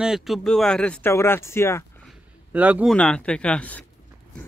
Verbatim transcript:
Tu była restauracja Laguna, taka